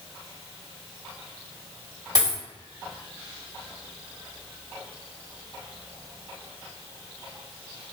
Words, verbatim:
(no speech)